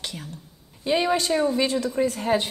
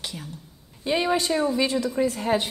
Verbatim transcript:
pequeno. E aí eu achei o vídeo do Chris Hadfield